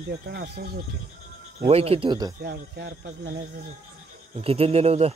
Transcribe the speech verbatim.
देताना असंच होते. वय किती होतं? चार चार पाच महिन्याचं. किती दिलं होतं?